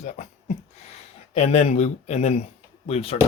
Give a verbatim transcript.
that one. And then we and then we would start